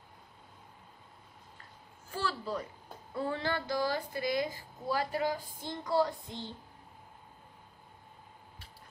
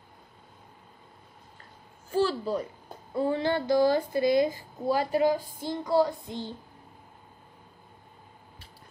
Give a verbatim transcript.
Fútbol. uno, dos, tres, cuatro, cinco, sí.